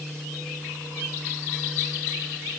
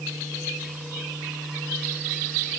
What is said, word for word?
(no speech)